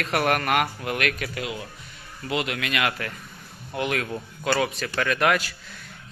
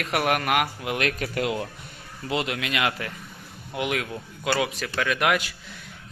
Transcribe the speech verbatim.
Приїхала на велике ТО. Буду міняти оливу в коробці передач